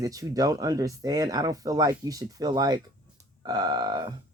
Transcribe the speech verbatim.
that you don't understand. I don't feel like you should feel like uh